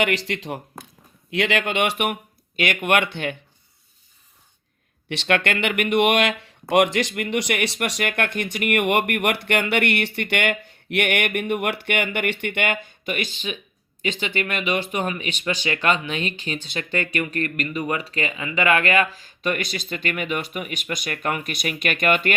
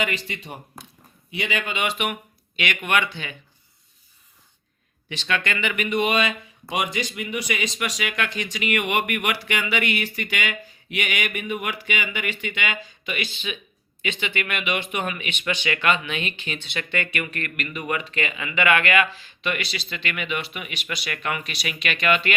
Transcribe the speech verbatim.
स्थित हो। ये देखो दोस्तों एक वर्त है जिसका केंद्र बिंदु वो है और जिस बिंदु से स्पर्श रेखा खींचनी है वो भी वर्त के अंदर ही स्थित है। ये ए बिंदु वर्त के अंदर स्थित है, तो इस स्थिति में दोस्तों हम स्पर्श रेखा नहीं खींच सकते क्योंकि बिंदु वर्त के अंदर आ गया। तो इस स्थिति में दोस्तों स्पर्श रेखाओं की संख्या क्या होती है?